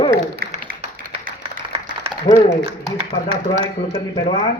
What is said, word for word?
हो ही स्पर्धा सुरू आहे. कुलकर्णी पैलवान